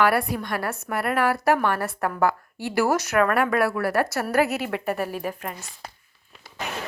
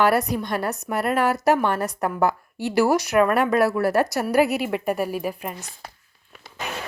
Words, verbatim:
ನಾರಸಿಂಹನ ಸ್ಮರಣಾರ್ಥ ಮಾನಸ್ತಂಭ. ಇದು ಶ್ರವಣಬೆಳಗೊಳದ ಚಂದ್ರಗಿರಿ ಬೆಟ್ಟದಲ್ಲಿದೆ ಫ್ರೆಂಡ್ಸ್.